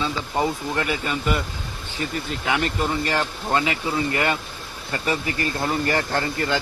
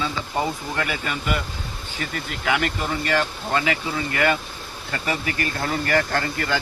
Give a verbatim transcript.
नंतर पाऊस उघडल्याच्या नंतर शेतीची कामे करून घ्या, फवारण्या करून घ्या, खतं देखील घालून घ्या, कारण की